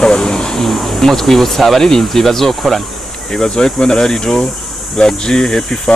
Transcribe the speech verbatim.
Mo twibutsa abaririmbyi bazokorana. Ibibazo ari kubona Rarijo, Black G, Happy